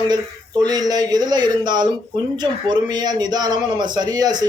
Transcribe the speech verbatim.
தொழிலில் எதில் இருந்தாலும் கொஞ்சம் பொறுமையாக நிதானமாக நம்ம சரியாக